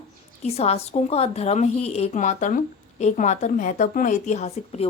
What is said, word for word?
कि शासकों का धर्म ही एकमात्र एकमात्र महत्वपूर्ण ऐतिहासिक प्रयोग